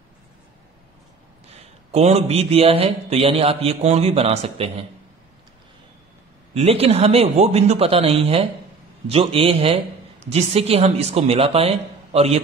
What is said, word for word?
कोण बी दिया है तो यानी आप ये कोण भी बना सकते हैं, लेकिन हमें वो बिंदु पता नहीं है जो ए है जिससे कि हम इसको मिला पाएं और ये